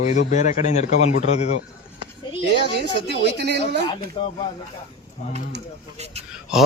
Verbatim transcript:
ಇದು ಬೇರೆ ಕಡೆ ನಡ್ಕೊ ಬಂದ್ಬಿಟ್ರೋದು ಇದು.